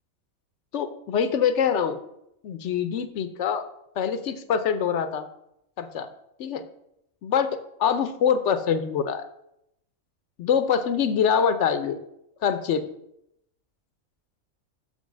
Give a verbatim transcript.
तो वही तो मैं कह रहा हूँ, जीडीपी का पहले सिक्स परसेंट हो रहा था खर्चा, ठीक है, बट अब फोर परसेंट हो रहा है, दो परसेंट की गिरावट आई है खर्चे।